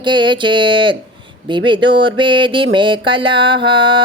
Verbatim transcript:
केचित् विविदुर्वेदि मे कलाः।